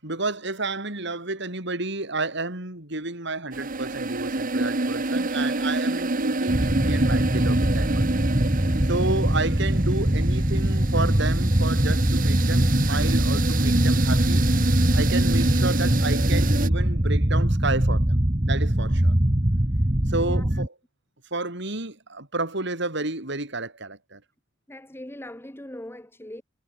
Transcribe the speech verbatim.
Because if I am in love with anybody, I am giving my one hundred percent devotion to that person, and I am in truly deeply and madly loving that person. So I can do anything for them, for just to make them smile or to make them happy. I can make sure that I can even break down sky for them. That is for sure. So Yeah, for, for me, uh, Praful is a very very correct character. that's really lovely to know actually.